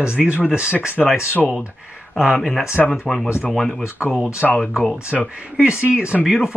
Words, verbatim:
These were the six that I sold, um, and that seventh one was the one that was gold, solid gold. So here you see some beautiful